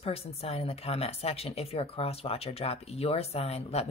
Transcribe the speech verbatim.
person sign in the comment section. If you're a cross watcher, drop your sign. Let me